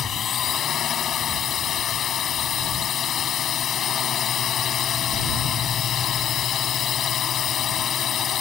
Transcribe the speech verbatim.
(no speech)